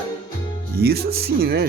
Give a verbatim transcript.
Isso sim, né?